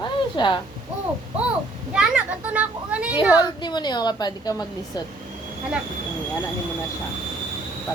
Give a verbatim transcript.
Ano siya? Oo, oo. Yana, kanto na ako ganina. I-hold ni mo niyo kapag di ka maglisod. Anak. Anak ni mo na siya.